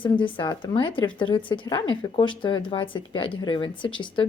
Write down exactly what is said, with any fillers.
сімдесят метрів, тридцять грамів і коштує двадцять п'ять гривень. Це чисто